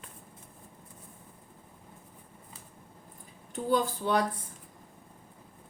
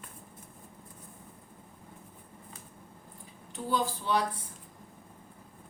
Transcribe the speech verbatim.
Two of Swords,